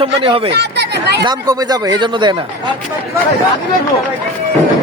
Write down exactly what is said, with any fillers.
মনে হবে, দাম কমে যাবে এই জন্য দেয় না।